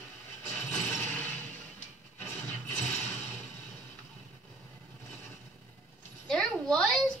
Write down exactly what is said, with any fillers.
There was